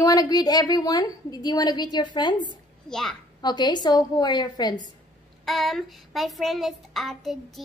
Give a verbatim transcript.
You want to greet everyone? Do you want to greet your friends? Yeah. Okay, so who are your friends? Um, my friend is Ate G.